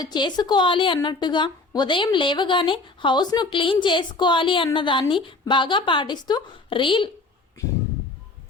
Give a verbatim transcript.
చేసుకోవాలి అన్నట్టుగా ఉదయం లేవగానే హౌస్ను క్లీన్ చేసుకోవాలి అన్నదాన్ని బాగా పాటిస్తూ రీల్